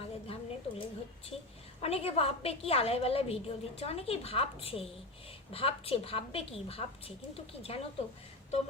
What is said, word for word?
আমাদের সামনে তুলে ধরছি। অনেকে ভাববে কি আলাইবেলা ভিডিও দিচ্ছে, অনেকেই ভাবছে ভাবছে ভাববে কি ভাবছে কিন্তু কি জানো তো, তোমরা